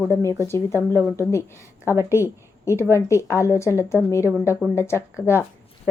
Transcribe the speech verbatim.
కూడా మీ యొక్క జీవితంలో ఉంటుంది. కాబట్టి ఇటువంటి ఆలోచనలతో మీరు ఉండకుండా చక్కగా